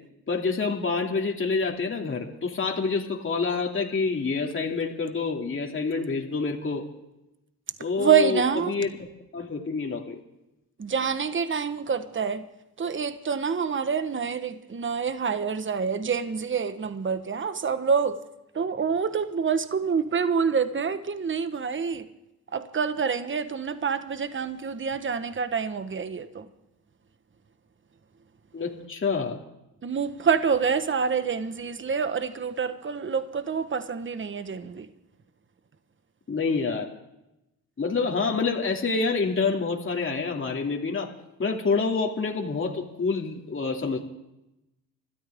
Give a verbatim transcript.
पर जैसे हम पाँच बजे चले जाते हैं ना घर, तो सात बजे उसका कॉल आ रहा था कि ये असाइनमेंट कर दो, ये असाइनमेंट भेज दो मेरे को। वही ना, तो अभी ये बात होती नहीं नौकरी, जाने के टाइम करता है। तो एक तो ना हमारे नए नए हायर्स आए हैं, जेनजी है एक नंबर के, हाँ सब लोग, तो वो तो बॉस को मुंह पे बोल देते हैं कि नहीं भाई अब कल करेंगे, तुमने पाँच बजे काम क्यों दिया, जाने का टाइम हो गया। ये तो अच्छा। मुंहफट हो गए सारे जेनजी, इसलिए और रिक्रूटर को लोग को तो वो पसंद ही नहीं है जेनजी। नहीं यार, मतलब हाँ, मतलब ऐसे यार इंटर्न बहुत सारे आए हैं हमारे में भी ना, मतलब थोड़ा वो अपने को बहुत कूल समझ